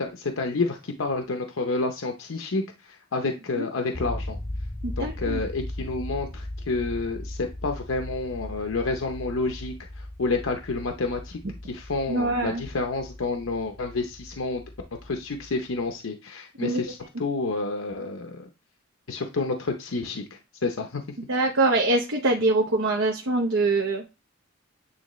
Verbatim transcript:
c'est un livre qui parle de notre relation psychique avec, euh, avec l'argent. Donc, D'accord. euh, et qui nous montre que c'est pas vraiment euh, le raisonnement logique ou les calculs mathématiques qui font la Ouais. différence dans nos investissements ou dans notre succès financier, mais c'est Oui. surtout, euh, c'est surtout notre psychique, c'est ça. D'accord. Et est-ce que tu as des recommandations de